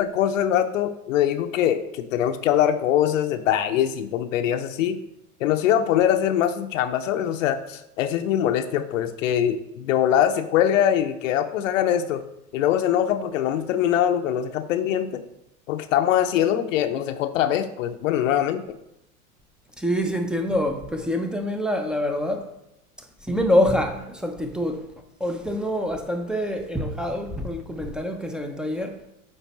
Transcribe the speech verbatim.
Una cosa el vato me dijo que, que teníamos que hablar cosas, detalles y tonterías así, que nos iba a poner a hacer más su chamba, ¿sabes? O sea, esa es mi molestia, pues, que de volada se cuelga y que, ah, pues hagan esto. Y luego se enoja porque no hemos terminado lo que nos deja pendiente, porque estamos haciendo lo que nos dejó otra vez, pues, bueno, nuevamente. Sí, sí entiendo. Pues sí, a mí también la, la verdad, sí me enoja su actitud. Ahorita ando bastante enojado por el comentario que se aventó ayer.